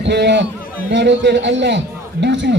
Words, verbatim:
kowa na roƙar Allah duci